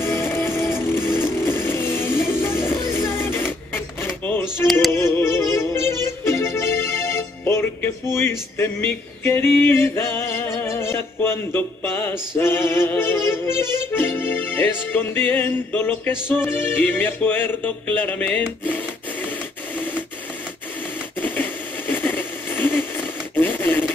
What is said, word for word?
Porque fuiste mi querida cuando pasas, escondiendo lo que soy, y me acuerdo claramente.